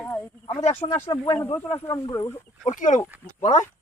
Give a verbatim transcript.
আমাদের একসঙ্গে আসলাম বুবাই এখন দৌড়ে চলে আসলো কেমন করে ওর কি হলো বলো